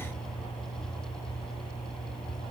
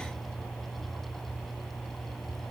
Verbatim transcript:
(no speech)